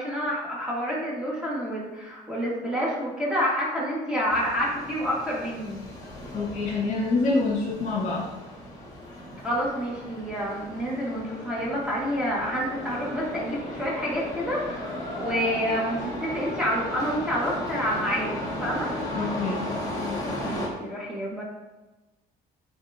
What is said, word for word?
عشان انا حوارات اللوشن وال- والسبلاش وكده، حاسه ان انتي ع- عارفه فيهم اكتر مني. اوكي خلينا ننزل ونشوف مع بعض. خلاص ماشي، ننزل ونشوفها. يلا تعالي هنزل، هروح بس اجيب شويه حاجات كده ونتفق انتي على انا وانتي على الوقت معايا، فاهمه؟ اوكي روحي يلا.